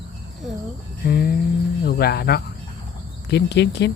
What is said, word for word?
อืมลูกหลานเนาะกินกินกิน